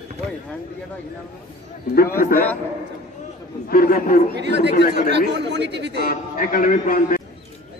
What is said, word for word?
Durgapur academy প্রান্তে